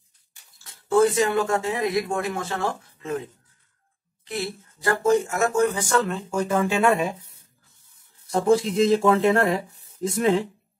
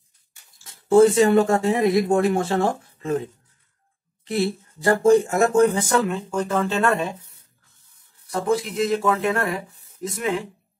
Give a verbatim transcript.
तो इसे हम लोग कहते हैं rigid body motion of fluid. कि जब कोई अगर कोई वेसल में कोई कंटेनर है, सपोज कीजिए ये कंटेनर है, इसमें